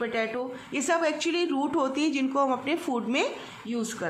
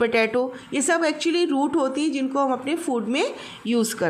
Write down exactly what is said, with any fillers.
Potato, ये सब actually root होती है जिनको हम अपने फूड में यूज़ करते हैं।